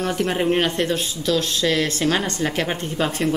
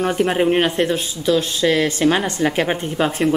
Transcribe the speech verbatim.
Una última reunión hace dos, dos eh, semanas en la que ha participado Acción